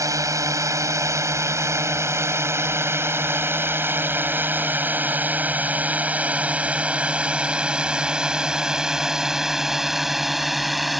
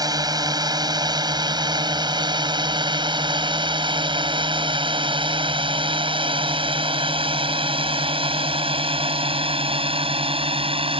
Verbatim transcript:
(no speech)